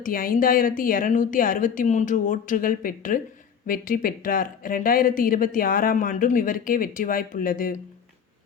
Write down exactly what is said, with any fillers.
இருபத்தி ஐந்தாயிரத்தி இரநூத்தி அறுபத்தி மூன்று ஓட்டுகள் பெற்று வெற்றி பெற்றார். ரெண்டாயிரத்தி இருபத்தி ஆறாம் ஆண்டும் இவருக்கே வெற்றி வாய்ப்புள்ளது.